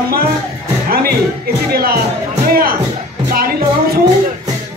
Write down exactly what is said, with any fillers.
हामी यति बेला नयाँ ताली लगाउँछौँ।